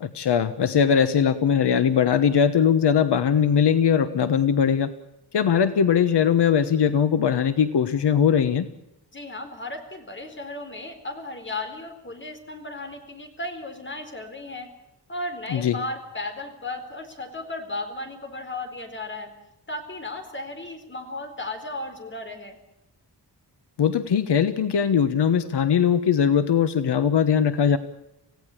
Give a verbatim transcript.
अच्छा, वैसे अगर ऐसे इलाकों में हरियाली बढ़ा दी जाए तो लोग ज़्यादा बाहर नि मिलेंगे और अपनापन भी बढ़ेगा। क्या भारत के बड़े शहरों में अब ऐसी जगहों को बढ़ाने की कोशिशें हो रही हैं? जी हाँ, भारत के बड़े शहरों में अब हरियाली और खुले स्थान बढ़ाने के लिए कई योजनाएं चल रही हैं और नए जी। पार्क, पैदल पथ और छतों पर बागवानी को बढ़ावा दिया जा रहा है ताकि ना शहरी इस माहौल ताजा और जुड़ा रहे। वो तो ठीक है, लेकिन क्या इन योजनाओं में स्थानीय लोगों की ज़रूरतों और सुझावों का ध्यान रखा जा